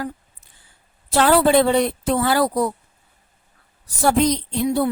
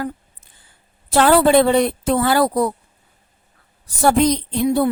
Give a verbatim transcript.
चारों बड़े बड़े त्योहारों को सभी हिंदू